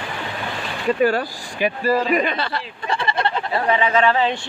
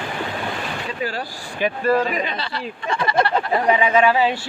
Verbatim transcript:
Skater, skater. Gara-gara main